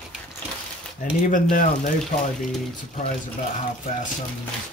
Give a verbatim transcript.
And even now, they'd probably be surprised about how fast some of these